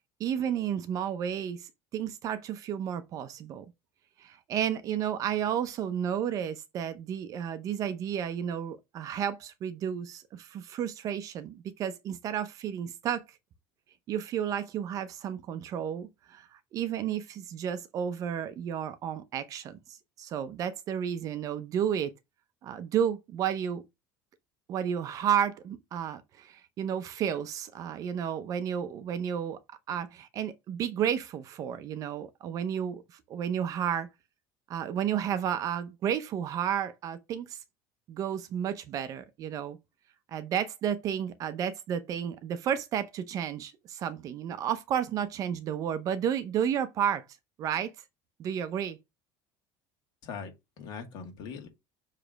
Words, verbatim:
Even in small ways, things start to feel more possible. And you know, I also noticed that the uh, this idea, you know, uh, helps reduce fr- frustration, because instead of feeling stuck, you feel like you have some control, even if it's just over your own actions. So that's the reason, you know, do it, uh, do what you what your heart uh, you know feels, uh, you know when you when you are, and be grateful for, you know when you when you are uh, when you have a, a grateful heart, uh, things goes much better, you know uh, that's the thing, uh, that's the thing, the first step to change something, you know of course not change the world, but do do your part, right? Do you agree? I, I completely